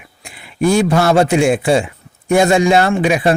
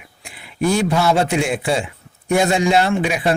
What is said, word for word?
ഈ ഭാവത്തിലേക്ക് ഏതെല്ലാം ഗ്രഹങ്ങൾ